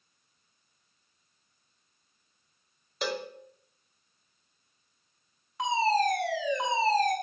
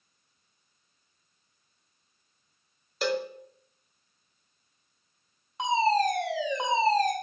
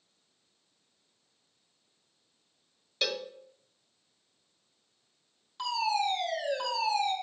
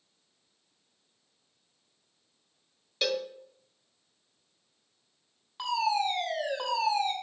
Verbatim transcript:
(no speech)